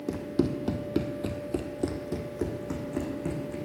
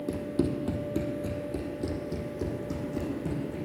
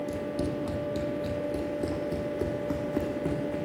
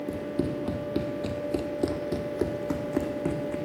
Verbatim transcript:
(no speech)